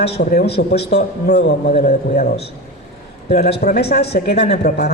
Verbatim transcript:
sobre un supuesto nuevo modelo de cuidados. Pero las promesas se quedan en propaganda.